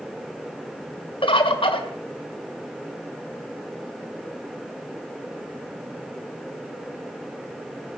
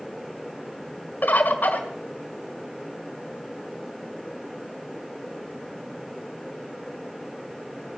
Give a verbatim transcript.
(no speech)